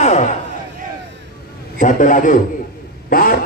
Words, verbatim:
Satu lagi.